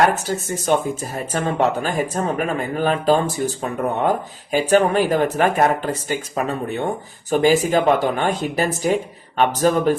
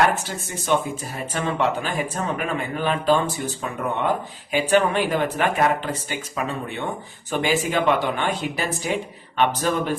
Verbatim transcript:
Characteristics of it's ஹெச்எம்எம் பார்த்தோம்னா ஹெச்எம்எம்ல நம்ம என்னெல்லாம் டேர்ம்ஸ் யூஸ் பண்றோம் ஆர் ஹெச்எம்எம் இதை வச்சுதான் கேரக்டரிஸ்டிக்ஸ் பண்ண முடியும். ஸோ பேசிக்கா பார்த்தோம்னா ஹிடன் ஸ்டேட், அப்சர்வபிள்